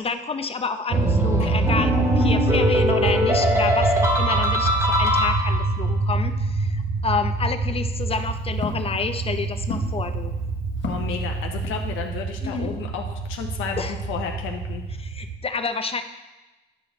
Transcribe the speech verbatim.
Dann komme ich aber auch angeflogen, egal ob hier Ferien oder nicht oder was auch immer, dann würde ich für einen Tag angeflogen kommen. Ähm, alle Kellys zusammen auf der Loreley, stell dir das mal vor, du. Oh, mega. Also glaub mir, dann würde ich da mhm. oben auch schon zwei Wochen vorher campen. Aber wahrscheinlich...